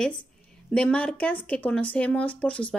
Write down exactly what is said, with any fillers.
de marcas que conocemos por sus